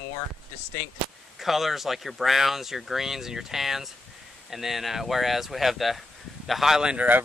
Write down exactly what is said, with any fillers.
more distinct colors like your browns, your greens, and your tans. And then uh, whereas we have the, the Highlander over